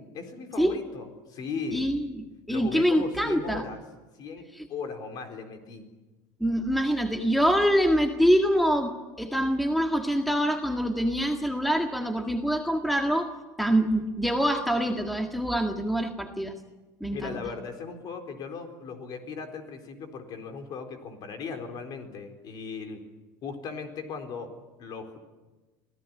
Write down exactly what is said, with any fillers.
Ese es mi ¿sí? favorito. Sí, Y, lo y que jugué me como cien encanta. horas. Cien horas o más le metí. M- Imagínate, yo le metí como eh, también unas ochenta horas cuando lo tenía en celular y cuando por fin pude comprarlo, tam- llevo hasta ahorita, todavía estoy jugando, tengo varias partidas. Me Mira, la encanta. verdad, ese es un juego que yo lo, lo jugué pirata al principio porque no es un juego que compraría normalmente. Y justamente cuando lo